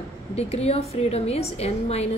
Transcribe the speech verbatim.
Degree of freedom is n minus